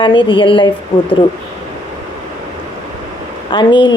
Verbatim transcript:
అని real life కూతురు. అనిల్